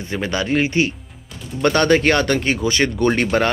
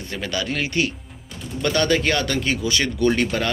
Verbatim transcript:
जिम्मेदारी ली थी। बता दें कि आतंकी घोषित गोल्डी बरार